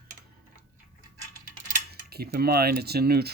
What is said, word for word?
Keep in mind it's in neutral.